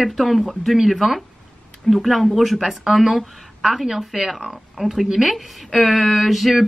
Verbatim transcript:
septembre deux mille vingt. Donc là en gros je passe un an à rien faire, hein, entre guillemets. euh, J'ai